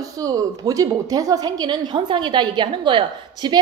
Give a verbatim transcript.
수 보지 못해서 생기는 현상이다 얘기하는 거예요. 집에